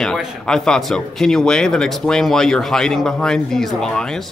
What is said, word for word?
I thought so. Can you wave and explain why you're hiding behind these lies?